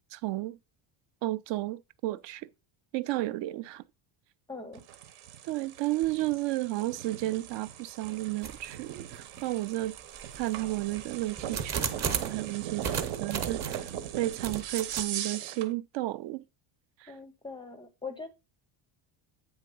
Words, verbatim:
从欧洲过去，预告有连航。嗯，对，但是就是好像时间搭不上，就没有去。不然我真的看他们那个热气球，还有那些真的是非常非常的心动。真的，我觉得